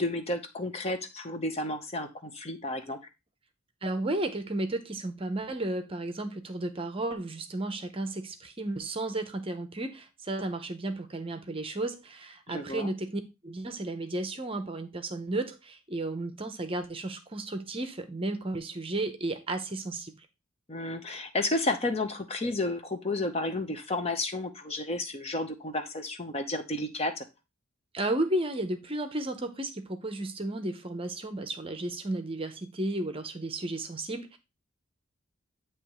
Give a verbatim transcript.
de méthodes concrètes pour désamorcer un conflit, par exemple? Alors ouais, il y a quelques méthodes qui sont pas mal, heu, par exemple le tour de parole où justement chacun s'exprime sans être interrompu. Ça, ça marche bien pour calmer un peu les choses. Je Après une vois. autre technique qui est bien, c'est la médiation, hein, par une personne neutre et en même temps ça garde l'échange constructif, même quand le sujet est assez sensible. Mmh. Est-ce que certaines entreprises, heu, proposent, heu, par exemple, des formations pour gérer ce genre de conversation, on va dire délicate? Ah oui, oui, hein, il y a de plus en plus d'entreprises qui proposent justement des formations, bah, sur la gestion de la diversité ou alors sur des sujets sensibles.